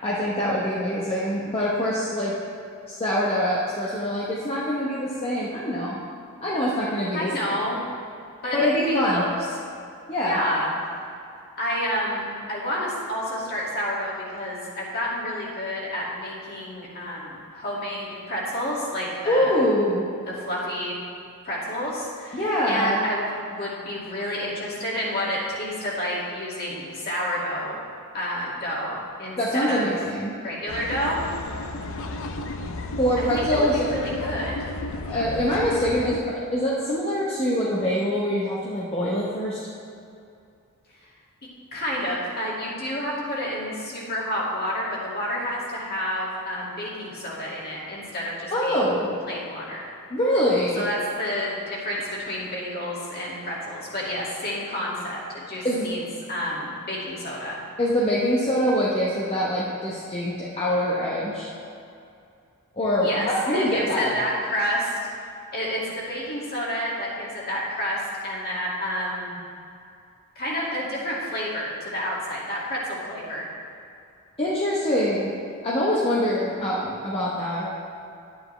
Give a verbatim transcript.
I think that would be amazing, but, of course, like, sourdough experts are like, "It's not gonna be the same." I know. I know it's not gonna be I the same, know, but but it'd it be really fun. helps. Yeah. Yeah. I, um, I wanna s also start sourdough because I've gotten really good at making, um, homemade pretzels, like the Ooh. the fluffy pretzels, and Yeah. I would be really interested in what it tasted like using sourdough, uh, dough That sounds instead of amazing. regular dough. For I think it would be pretzels really good. uh, am I mistaken? Is pre is that similar to, like, a bagel where you have to, like, boil it first? Y kind of, uh, you do have to put it in super hot water, but the water has to have, um, baking soda in it instead of just being Oh! plain water. So Really? that's the difference between bagels and pretzels, but, yes, same concept, it just Is needs, um, baking soda. is the baking soda what gives it that, like, distinct outer edge? Or how Yes, how do you it get gives it that? that crust. It it's the baking soda that gives it that crust and that, um, kind of a different flavor to the outside, that pretzel flavor. Interesting. I've always wondered, um, about that.